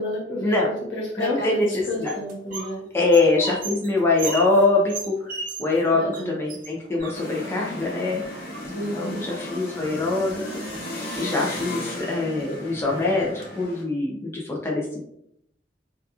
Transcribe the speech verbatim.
Não, não tem necessidade. É, já fiz meu aeróbico, o aeróbico também tem que ter uma sobrecarga, né, então já fiz o aeróbico, já fiz, eh, o isométrico e o de fortalecimento